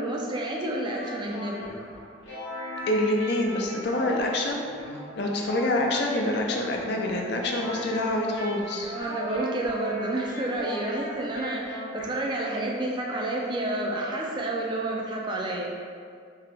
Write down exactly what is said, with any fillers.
مصري عادي والّا أكشن أجنبي؟ الاتنين، بس طبعًا الأكشن لو هتتفرّجي على أكشن يبقى الأكشن الأجنبي، لإن الأكشن المصري ده عبيط خالص. آه، أنا باقول كده برضه نفس رأيي، باحس إن أنا باتفرّج على حاجات بيضحكوا عليَّ فيها، بابقى حاسة أوي إن هُم بيضحكوا عليَّ.